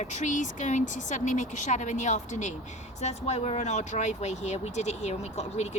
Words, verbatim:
A tree's going to suddenly make a shadow in the afternoon. So that's why we're on our driveway here. We did it here and we got a really good